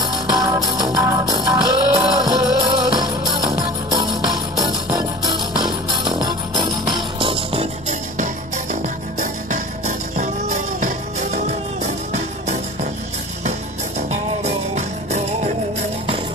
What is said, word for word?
(no speech)